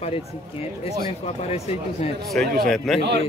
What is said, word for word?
Parede cinquentos, esse mesmo foi a parede seis mil e duzentos. seis mil e duzentos, né?